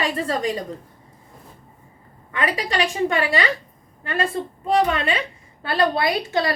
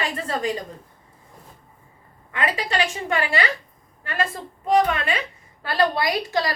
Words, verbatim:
Sizes available. அடுத்த collection பாருங்க, நல்ல சூப்பர்வான நல்ல ஒயிட் கலர்